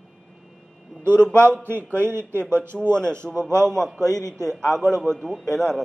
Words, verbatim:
દુર્ભાવથી કઈ રીતે બચવું અને શુભભાવમાં કઈ રીતે આગળ વધવું એના